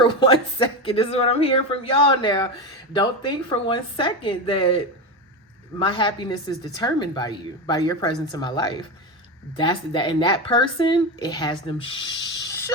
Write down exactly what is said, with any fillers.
for one second. This is what I'm hearing from y'all now. Don't think for one second that my happiness is determined by you, by your presence in my life. That's that. And that person, it has them